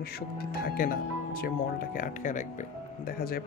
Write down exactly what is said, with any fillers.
শক্তি থাকে না যে মনটাকে আটকে রাখবে। দেখা যায়